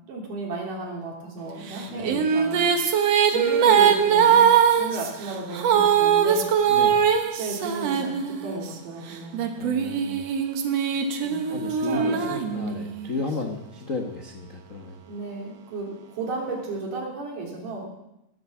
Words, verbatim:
좀 돈이 많이 나가는 것 같아서 In this sweet madness all this glorious sadness that brings me to my knees 뒤에 한번 시도해 보겠습니다. 그러면 네, 그 고담배투도 따로 파는 게 있어서